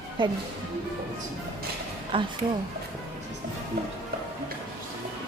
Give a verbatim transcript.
Pen. Ah, sure.